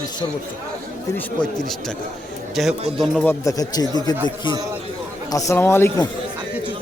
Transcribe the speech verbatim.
সর্বোচ্চ তিরিশ পঁয়ত্রিশ টাকা। যাই হোক, ধন্যবাদ। দেখাচ্ছে এদিকে দেখি। আসসালামু আলাইকুম।